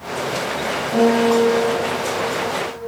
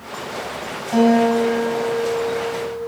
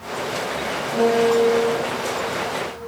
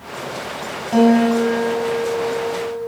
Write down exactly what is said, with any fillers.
(no speech)